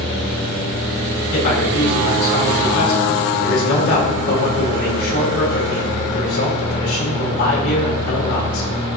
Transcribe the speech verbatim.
If I refuse to install a new customer, there is no doubt but what we will make short work of me. The result, the machine will lie here until it rots.